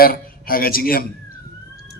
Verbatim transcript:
Haga Jing Em